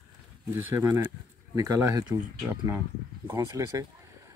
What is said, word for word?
जिसे मैंने निकाला है चूज अपना घोंसले से।